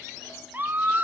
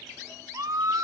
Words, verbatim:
(no speech)